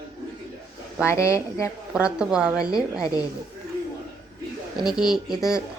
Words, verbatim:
വരയുടെ പുറത്ത് പോവല് വരയിൽ. എനിക്ക് ഇത്